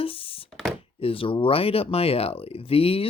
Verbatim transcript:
This is right up my alley. These